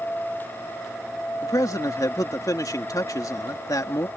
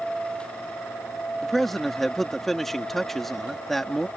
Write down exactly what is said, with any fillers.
The President had put the finishing touches on it that morning.